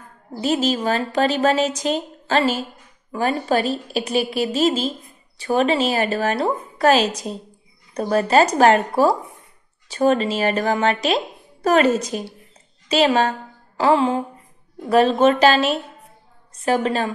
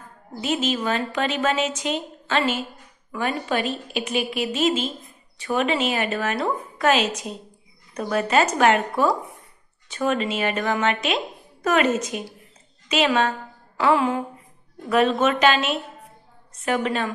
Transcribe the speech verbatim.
દીદી વનપરી બને છે અને વનપરી એટલે કે દીદી છોડને અડવાનું કહે છે તો બધા જ બાળકો છોડને અડવા માટે દોડે છે. તેમાં અમુ ગલગોટાને, શબનમ